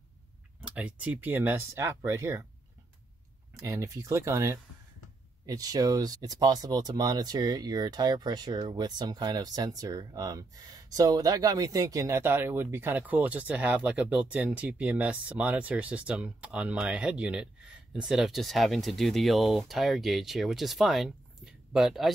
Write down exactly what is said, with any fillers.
a T P M S app right here. And if you click on it, it shows it's possible to monitor your tire pressure with some kind of sensor. Um, so that got me thinking. I thought it would be kind of cool just to have like a built-in T P M S monitor system on my head unit instead of just having to do the old tire gauge here, which is fine. But I